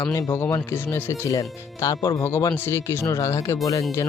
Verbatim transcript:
সামনে ভগবান কৃষ্ণ এসেছিলেন। তারপর ভগবান শ্রীকৃষ্ণ রাধাকে বলেন যেন